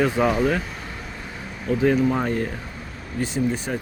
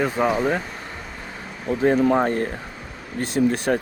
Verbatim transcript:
В'язали. Один має вісімдесят